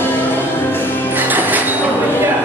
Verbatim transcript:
(no speech)